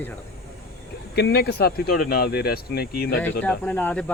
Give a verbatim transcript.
ਛੱਡਦੇ। ਕਿੰਨੇ ਕੁ ਸਾਥੀ ਤੁਹਾਡੇ ਨਾਲ ਦੇ ਰੈਸਟ ਨੇ, ਕੀ ਅੰਦਾਜ਼ਾ ਤੁਹਾਡਾ? ਆਪਣੇ ਨਾਲ ਦੇ